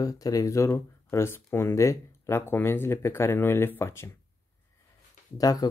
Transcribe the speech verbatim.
televizorul răspunde la comenzile pe care noi le facem. Dacă